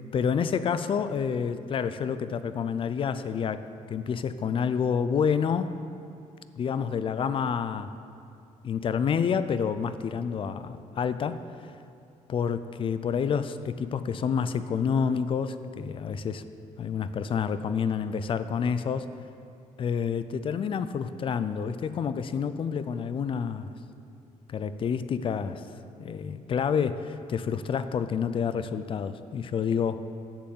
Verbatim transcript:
Pero en ese caso, eh, claro, yo lo que te recomendaría sería que empieces con algo bueno, digamos de la gama intermedia, pero más tirando a alta, porque por ahí los equipos que son más económicos, que a veces algunas personas recomiendan empezar con esos, eh, te terminan frustrando, ¿viste? Es como que si no cumple con algunas características eh, clave, te frustras porque no te da resultados. Y yo digo,